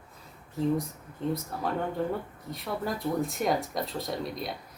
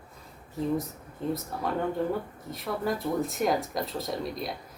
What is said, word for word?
Views views কামানোর জন্য কী সব না চলছে আজকাল সোশ্যাল মিডিয়ায়।